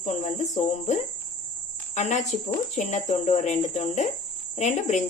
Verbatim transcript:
spoon வந்து சோம்பு, அன்னாச்சி பூ சின்ன துண்டு ஒரு ரெண்டு துண்டு, ரெண்டு பிரிஞ்சி